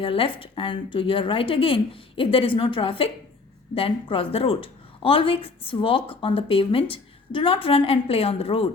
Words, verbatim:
your left and to your right again. If there is no traffic, then cross the road. Always walk on the pavement. Do not run and play on the road.